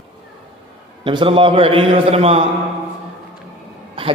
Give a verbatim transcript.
നബി സല്ലല്ലാഹു അലൈഹി വസല്ലമ